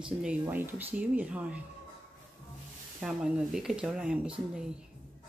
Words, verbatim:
Cindy quay chút xíu vậy thôi cho mọi người biết cái chỗ làm của Cindy.